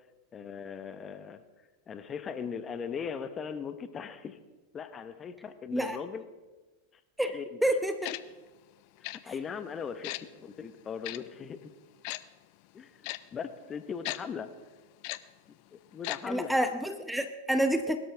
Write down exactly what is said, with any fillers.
آه انا شايفه ان الانانيه مثلا ممكن تعمل لا انا شايفه ان لا الراجل اي نعم انا وافقت قلت لك اه الراجل بس انت متحامله متحامله لا بص انا دي